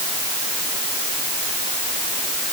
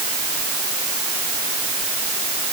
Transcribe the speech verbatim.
(no speech)